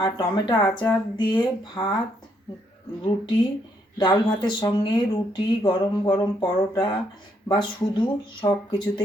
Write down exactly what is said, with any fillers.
আর tomato আচার দিয়ে ভাত, রুটি, ডাল ভাতের সঙ্গে রুটি, গরম গরম পরোটা বা শুধু সব কিছুতে